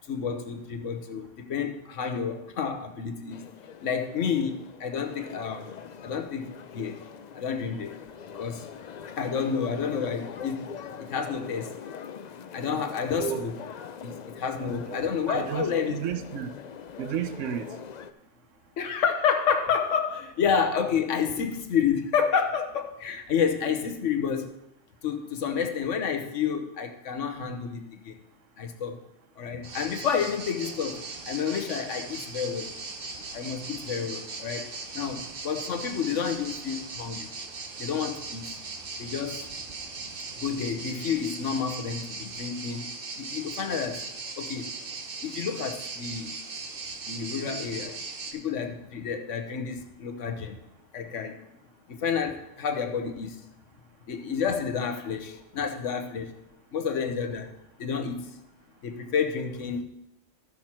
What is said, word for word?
two bottle, three bottle, depend how your ability is. Like me, I don't think um I don't think beer. I don't drink beer because I don't know. I don't know why it it has no taste. I don't ha- I don't smoke. It, it has no. I don't know why. You How will I drink, you even? drink spirit. You drink spirit. Yeah, okay. I sip spirit. Yes, I sip spirit, but to to some extent, when I feel I cannot handle it again, I stop. All right. And before I even take this stop, I must make sure I, I eat very well. I must eat very well. All right. Now, but some people they don't even feel hungry. They don't want to eat. They just go there. They feel it's normal for them to be drinking. You, you will find out that okay, if you look at the the rural area, people that that, that drink this local gin, okay, you find out how their body is. It, it's just that they don't have flesh. Not that they don't have flesh. Most of them is just that they don't eat. They prefer drinking